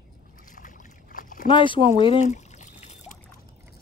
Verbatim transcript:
Nice one, Waiting.